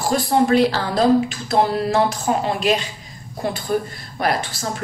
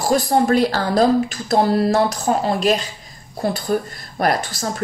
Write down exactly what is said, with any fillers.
ressembler à un homme tout en entrant en guerre contre eux. Voilà, tout simplement.